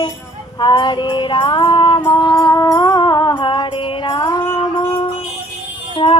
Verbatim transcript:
Hare Rama, Hare Rama.